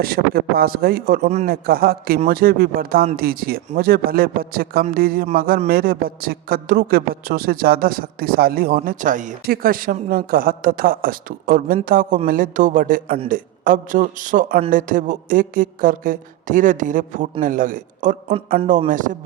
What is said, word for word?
कश्यप के पास गई और उन्होंने कहा कि मुझे भी वरदान दीजिए, मुझे भले बच्चे कम दीजिए मगर मेरे बच्चे कद्रू के बच्चों से ज़्यादा शक्तिशाली होने चाहिए। ऋषि कश्यप ने कहा तथा अस्तु, और विंता को मिले दो बड़े अंडे। अब जो सौ अंडे थे वो एक एक करके धीरे धीरे फूटने लगे और उन अंडों में से